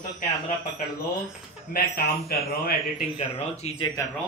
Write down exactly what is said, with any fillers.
तो कैमरा पकड़ लो, मैं काम कर रहा हूँ, एडिटिंग कर रहा हूँ, चीजें कर रहा हूँ।